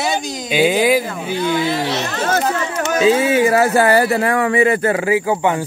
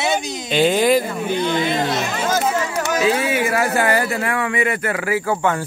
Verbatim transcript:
Eddie. Y gracias a este tenemos, mire este rico pan.